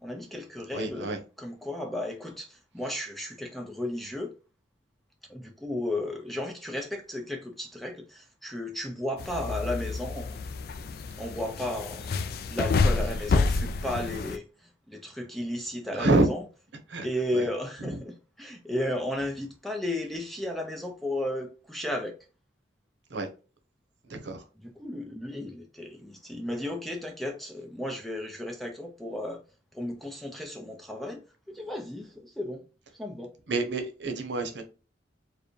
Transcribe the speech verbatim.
on a mis quelques règles, oui, oui. Comme quoi, bah écoute, moi je, je suis quelqu'un de religieux, du coup euh, j'ai envie que tu respectes quelques petites règles. Tu, tu bois pas à la maison, on boit pas l'alcool à la maison, on fume pas les, les trucs illicites à la maison, et, euh, et euh, on n'invite pas les, les filles à la maison pour euh, coucher avec. Ouais, d'accord. Du coup, lui, il, était, il, était, il m'a dit, ok, t'inquiète, moi je vais, je vais rester avec toi pour, euh, pour me concentrer sur mon travail. Je lui ai dit, vas-y, c'est bon, ça me va. Mais, mais dis-moi, Ismaël,